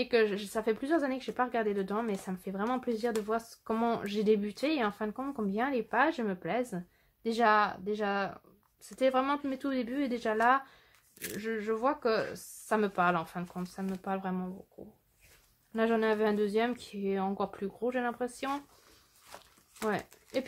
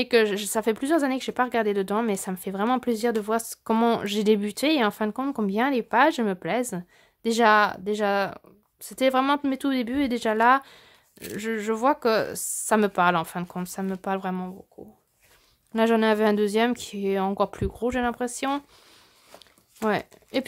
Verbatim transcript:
Et que je, ça fait plusieurs années que je n'ai pas regardé dedans, mais ça me fait vraiment plaisir de voir comment j'ai débuté et en fin de compte combien les pages me plaisent. Déjà, déjà c'était vraiment mes tout débuts et déjà là, je, je vois que ça me parle en fin de compte, ça me parle vraiment beaucoup. Là j'en avais un deuxième qui est encore plus gros, j'ai l'impression. Ouais, et